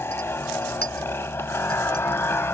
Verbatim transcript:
(no speech)